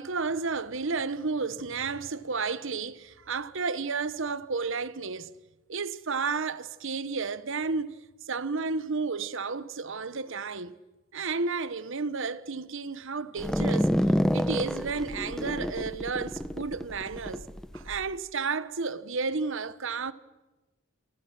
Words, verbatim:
because a villain who snaps quietly after years of politeness is far scarier than someone who shouts all the time. And I remember thinking how dangerous it is when anger uh, learns good manners and starts wearing a calm